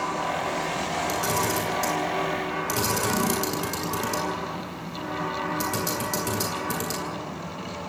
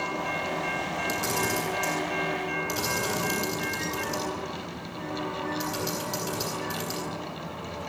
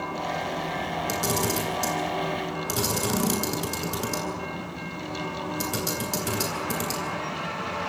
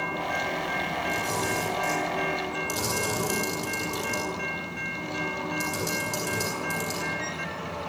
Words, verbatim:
(no speech)